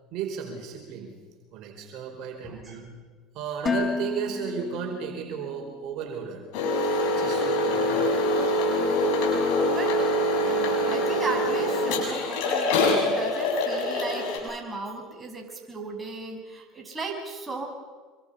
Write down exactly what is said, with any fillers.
Needs some discipline on extra bite and uh, another thing is uh, you can't take it o- overloaded, which is very important. But I think at least eating it doesn't feel like my mouth is exploding. It's like so